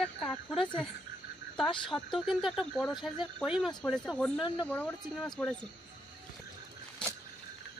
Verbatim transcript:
কাঠ পড়েছে, তার সত্ত্বেও কিন্তু একটা বড় সাইজের কই মাছ পড়েছে, অন্য অন্য বড় বড় চিংড়ি মাছ পড়েছে।